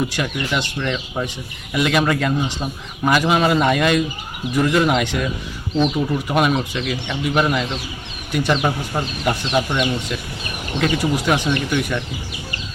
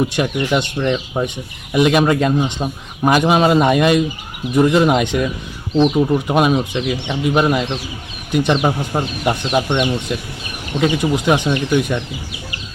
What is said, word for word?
উৎসাহের কাজ পাইছে এর লেগে আমরা জ্ঞান হয়ে আসলাম। মা যখন আমার নাই হয় জোরে জোরে নাইছে উঠ উঠ উঠ তখন আমি উঠছি কি এক দুইবারে নাই তো তিন চারবার পাঁচবার ডাকছে তারপরে আমি উঠছি আর কি। উঠে কিছু বুঝতে পারছি না কি তো হয়েছে আর কি।